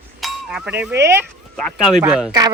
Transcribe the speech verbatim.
આપણે બે પાક્કા ભાઈ